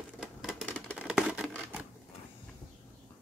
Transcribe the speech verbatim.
(no speech)